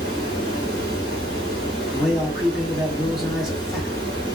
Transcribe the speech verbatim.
The way y'all creep into that bullseye is a fact.